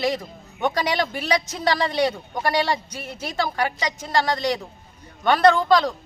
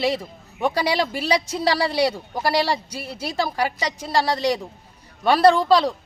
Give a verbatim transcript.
లేదు, ఒక నెల బిల్ వచ్చింది అన్నది లేదు, ఒక నెల జీతం కరెక్ట్ వచ్చింది అన్నది లేదు. వంద రూపాయలు